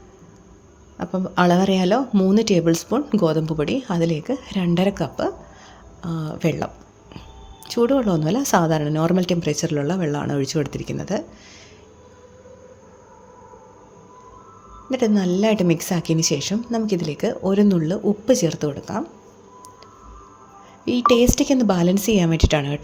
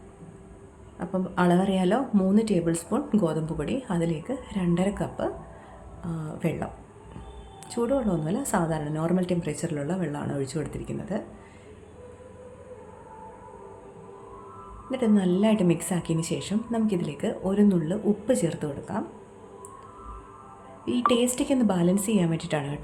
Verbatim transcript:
അപ്പം അളവറിയാലോ, മൂന്ന് table spoon ഗോതമ്പ് പൊടി, അതിലേക്ക് രണ്ടര കപ്പ് വെള്ളം, ചൂടുവെള്ളമൊന്നുമല്ല, സാധാരണ നോർമൽ ടെമ്പറേച്ചറിലുള്ള വെള്ളമാണ് ഒഴിച്ചു കൊടുത്തിരിക്കുന്നത്. എന്നിട്ട് നല്ലതായിട്ട് മിക്സ് ആക്കിയതിന് ശേഷം നമുക്കിതിലേക്ക് ഒരു നുള്ള് ഉപ്പ് ചേർത്ത് കൊടുക്കാം. ഈ ടേസ്റ്റൊക്കെ ഒന്ന് ബാലൻസ് ചെയ്യാൻ വേണ്ടിയിട്ടാണ് കേട്ടോ.